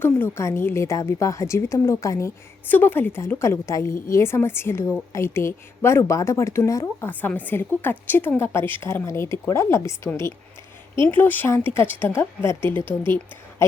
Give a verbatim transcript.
ఉద్యోగంలో కానీ లేదా వివాహ జీవితంలో కానీ శుభ ఫలితాలు కలుగుతాయి. ఏ సమస్యలు అయితే వారు బాధపడుతున్నారో ఆ సమస్యలకు ఖచ్చితంగా పరిష్కారం అనేది కూడా లభిస్తుంది. ఇంట్లో శాంతి ఖచ్చితంగా వర్ధిల్లుతుంది.